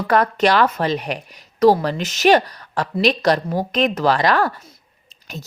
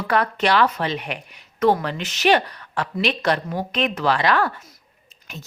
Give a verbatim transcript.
का क्या फल है? तो मनुष्य अपने कर्मों के द्वारा